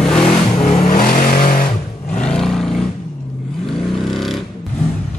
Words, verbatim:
(no speech)